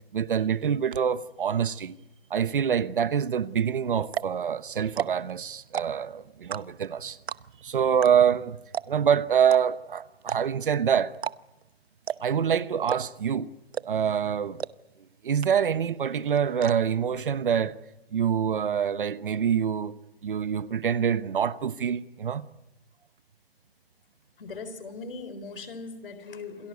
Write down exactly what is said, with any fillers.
with a little bit of honesty, I feel like that is the beginning of uh, self awareness, uh, you know within us. So um, you know but uh, having said that, I would like to ask you, uh, is there any particular uh, emotion that you uh, like maybe you you you pretended not to feel, you know? There are so many emotions that we, you